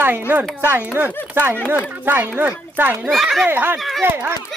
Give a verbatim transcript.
Sahinur, Sahinur, Sahinur, Sahinur, Sahinur, Rehan, Rehan.